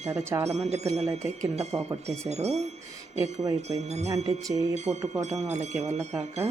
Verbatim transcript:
చాలా చాలామంది పిల్లలు అయితే కింద పోగొట్టేశారు, ఎక్కువైపోయిందని. అంటే చేయి పట్టుకోవటం వాళ్ళకి వల్ల కాక